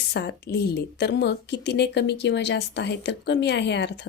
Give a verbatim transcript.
सात लिहिले तर मग कितीने कमी किंवा जास्त आहे तर कमी आहे अर्थात.